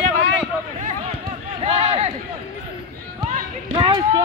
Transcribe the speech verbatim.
भाई